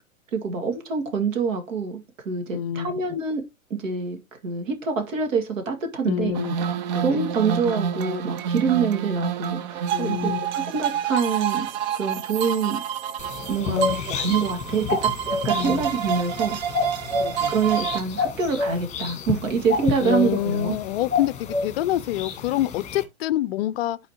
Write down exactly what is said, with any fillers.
그리고 막 엄청 건조하고 그 이제 음. 타면은 인제 그 히터가 틀어져 있어서 따뜻한데 너무 음. 건조하고 막 기름 냄새 나고 어 이거 뭔가 생각한 그런 좋은 뭔가 게 아닌 것 같아. 이렇게 딱 약간 생각이 들면서 네네. '그러면 일단 학교를 가야겠다.' 뭔가 이제 생각을 한 거예요. 어 어 근데 되게 대단하세요. 그럼 어쨌든 뭔가